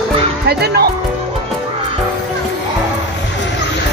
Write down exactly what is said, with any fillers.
잘 됐노?